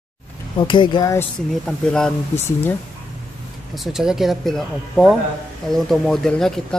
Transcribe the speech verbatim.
Oke okay guys, ini tampilan P C-nya. Langsung saja kita pilih Oppo. Lalu untuk modelnya kita